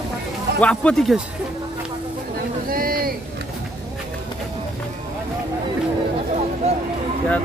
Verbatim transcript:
Wah, apa nih guys?